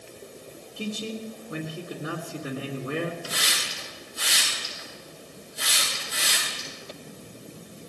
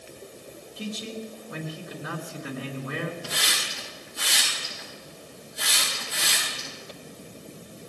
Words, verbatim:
teaching when he could not sit on anywhere.